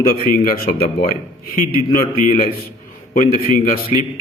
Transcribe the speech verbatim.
the fingers of the boy. He did not realize when the fingers slipped